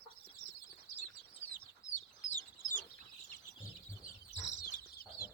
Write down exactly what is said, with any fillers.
(no speech)